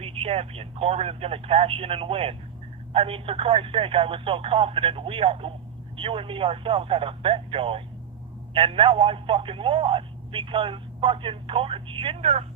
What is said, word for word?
be champion. Corbin is going to cash in and win. I mean, for Christ's sake, I was so confident. We are, you and me ourselves had a bet going, and now I fucking lost because fucking Jinder